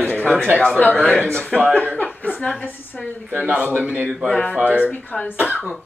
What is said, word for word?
Protects the bird in the fire. It's not necessarily the case. They're not eliminated by yeah, the fire. Just because